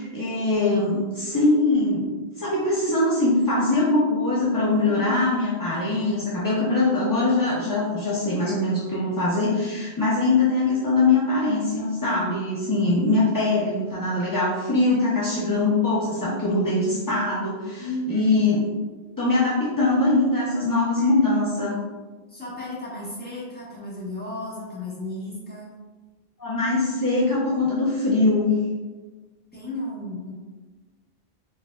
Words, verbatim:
eh, sem, sabe, precisando, assim, fazer alguma coisa para melhorar a minha aparência, cabelo cabelo agora eu já já já sei mais ou menos o que eu vou fazer, mas ainda tem a questão da minha aparência, sabe, assim, minha pele não tá nada legal, o frio tá castigando um pouco, você sabe que eu mudei de estado, e tô me adaptando ainda a essas novas mudança. Sua pele tá mais seca, tá mais oleosa, tá mais mista? Tá mais seca por conta do frio. Tem um